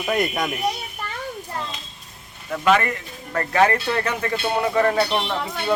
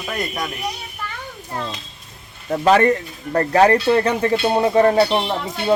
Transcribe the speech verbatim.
এখানে বাড়ি গাড়ি তো এখান থেকে তো মনে করেন এখন আপনি কিভাবে